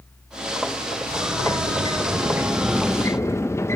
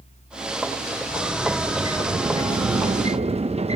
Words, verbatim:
(no speech)